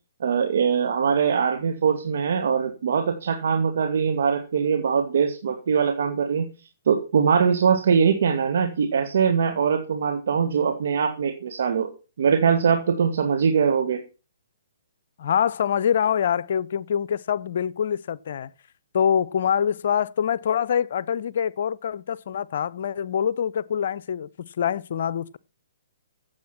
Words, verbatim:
अ, ये हमारे army force में है और बहुत अच्छा काम कर रही हैं भारत के लिए, बहुत देशभक्ति वाला काम कर रही हैं। तो कुमार विश्वास का यही कहना है ना कि ऐसे मैं औरत को मानता हूँ जो अपने आप में एक मिसाल हो। मेरे ख्याल से अब तो तुम समझ ही गए होगे। हाँ, समझ ही रहा हूँ यार, क्यों क्योंकि उनके शब्द बिल्कुल ही सत्य है। तो कुमार विश्वास, तो मैं थोड़ा सा एक अटल जी का एक और कविता सुना था, मैं बोलूँ तो उनका कुछ लाइन से कुछ लाइन सुना दूं उसका।